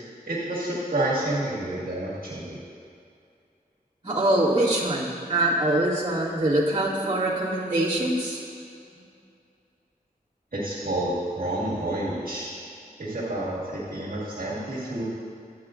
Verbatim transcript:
It was surprisingly good, actually. Oh, which one? I'm always on the lookout for recommendations. It's called Wrong Voyage. It's about a team of scientists who